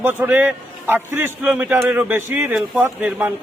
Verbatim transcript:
বছরে আটত্রিশ কিলোমিটারেরও বেশি রেলপথ নির্মাণ